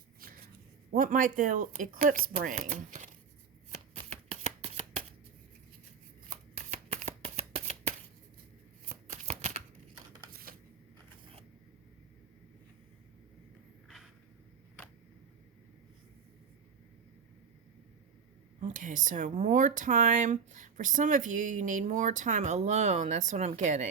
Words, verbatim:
What might the eclipse bring? Okay, so more time. For some of you, you need more time alone. That's what I'm getting.